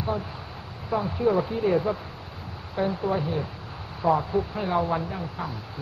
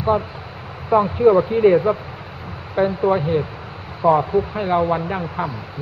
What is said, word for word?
ก็ต้องเชื่อว่ากิเลสว่าเป็นตัวเหตุก่อทุกข์ให้เราวันยั่งค่ำ